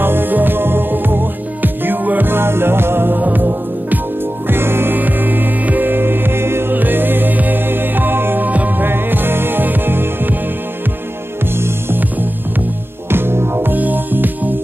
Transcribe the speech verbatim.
Ago, you were my love.